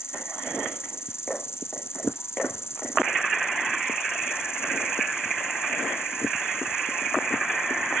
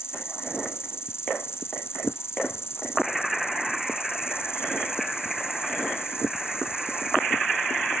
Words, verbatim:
(no speech)